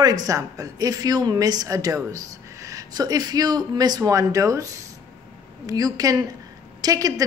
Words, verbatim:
For example, if you miss a dose, so if you miss one dose, you can take it the